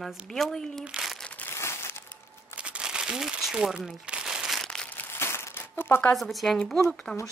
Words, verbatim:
У нас белый лиф и черный. Ну, показывать я не буду, потому что